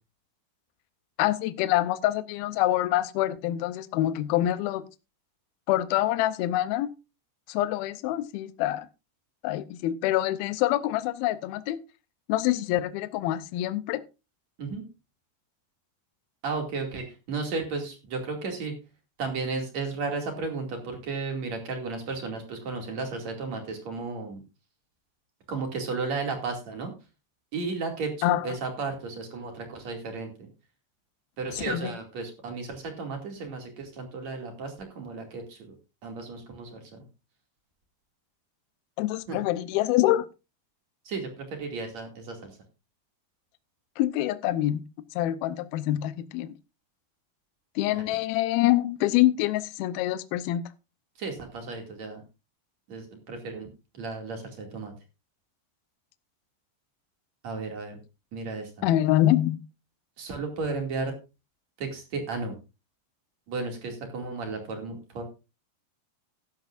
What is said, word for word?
Así que la mostaza tiene un sabor más fuerte, entonces como que comerlo por toda una semana, solo eso, sí está, está difícil. Pero el de solo comer salsa de tomate, no sé si se refiere como a siempre. Ujú. Ah, ok, ok. No sé, pues yo creo que sí. También es, es rara esa pregunta porque mira que algunas personas pues conocen la salsa de tomate es como, como que solo la de la pasta, ¿no? Y la ketchup Ah, es aparte, o sea, es como otra cosa diferente. Pero sí, sí, o sea, ok. pues a mí salsa de tomate se me hace que es tanto la de la pasta como la ketchup. Ambas son como salsa. Entonces, Hmm. ¿preferirías eso? Sí, yo preferiría esa, esa salsa. Creo que yo también. Vamos a ver cuánto porcentaje tiene. Dale. Tiene, pues sí, tiene sesenta y dos por ciento. Sí, están pasaditos, ya es- prefieren la, la salsa de tomate. A ver, a ver, mira A esta. ver, ¿vale? Solo poder enviar texte... Ah, no. Bueno, es que está como mal la forma.